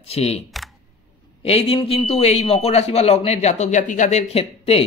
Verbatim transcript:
এই দিন কিন্তু এই মকর রাশি বা লগ্নের জাতক জাতিকাদের ক্ষেত্রে